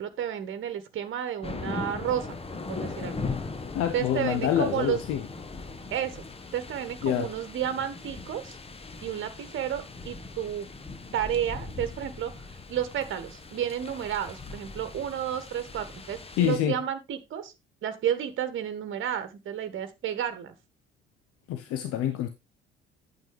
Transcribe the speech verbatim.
ejemplo, te venden el esquema de una rosa, por decir algo. Ah, Entonces como te venden mandalas, como algo los, así. eso, entonces te venden como Ya. unos diamanticos y un lapicero y tu tarea, entonces por ejemplo, los pétalos vienen numerados, por ejemplo, uno, dos, tres, cuatro. Entonces Sí, los sí. diamanticos, las piedritas vienen numeradas, entonces la idea es pegarlas. Uf, eso también con